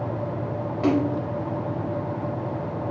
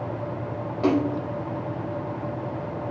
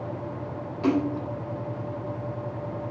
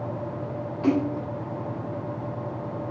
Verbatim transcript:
(no speech)